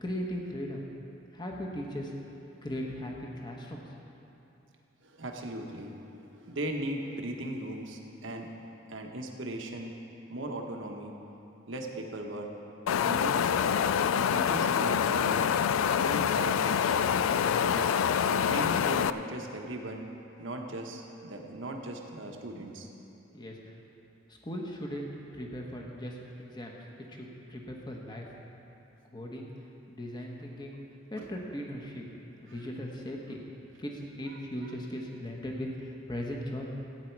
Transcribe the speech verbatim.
Creative freedom. Happy teachers create happy classrooms. Absolutely. They need breathing rooms and, and inspiration, more autonomy, less paperwork, and maybe they teaches everyone, not just the, not just uh, students. Yes, school shouldn't prepare for just exams, it should prepare for life. Coding, design thinking, entrepreneurship, digital safety. Kids need future skills blended with present joy.